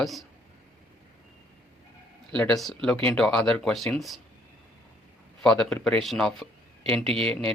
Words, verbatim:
Let us look into other questions for the preparation of N T A